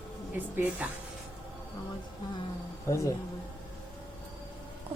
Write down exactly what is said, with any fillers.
Espeta. হয়েছে